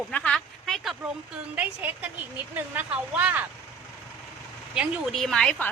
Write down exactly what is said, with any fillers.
นะคะให้กับโรงกลึงได้เช็คกันอีกนิดนึงนะคะว่ายังอยู่ดีไหมฝา